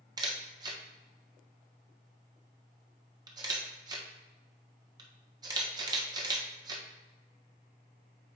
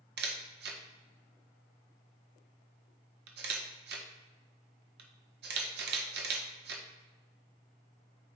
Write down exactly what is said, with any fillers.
(no speech)